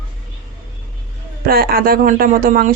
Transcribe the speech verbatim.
প্রায় আধা ঘন্টা মতো মাংস